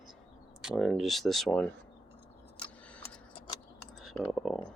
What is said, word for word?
and just this one. So